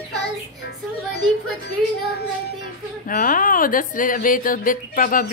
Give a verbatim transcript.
Because somebody put your nose on my paper. Oh, that's a little bit, a bit probably.